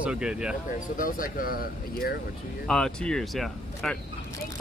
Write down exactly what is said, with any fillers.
So good, yeah. Okay, so that was like a, a year or two years? Uh, two years, yeah. All right.